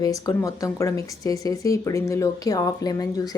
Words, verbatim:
వేసుకొని మొత్తం కూడా మిక్స్ చేసేసి ఇప్పుడు ఇందులోకి హాఫ్ లెమన్ జ్యూస్